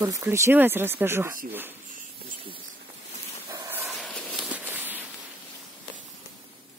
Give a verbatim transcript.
Включилась, расскажу.